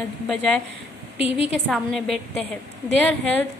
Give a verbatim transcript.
बजाय टीवी के सामने बैठते हैं। Their health